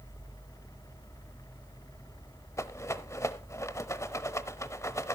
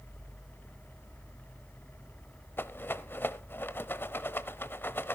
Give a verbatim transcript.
(no speech)